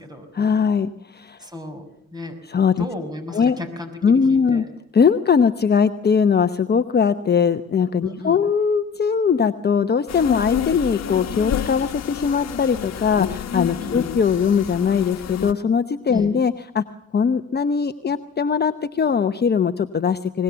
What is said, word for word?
けど。はい。そう、ね、そうですどう思います？ね。客観的うに聞いん、て。文化の違いっていうのはすごくあって、なんか日本うんうん。人だとどうしても相手にこう気を使わせてしまったりとか、あの空気を読むじゃないですけど、その時ええ。点で、あ、こんなにやってもらって今日お昼もちょっと出してくれ